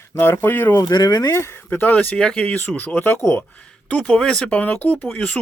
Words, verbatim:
Наарполірував деревини, питалися, як я її сушу. Отако. Тупо висипав на купу і сушу.